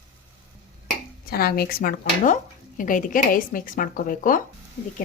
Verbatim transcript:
ಚೆನ್ನಾಗಿ ಮಿಕ್ಸ್ ಮಾಡಿಕೊಂಡು ಈಗ ಇದಕ್ಕೆ ರೈಸ್ ಮಿಕ್ಸ್ ಮಾಡ್ಕೋಬೇಕು. ಇದಕ್ಕೆ